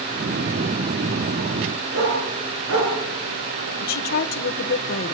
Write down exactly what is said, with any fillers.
She tried to look a bit brighter.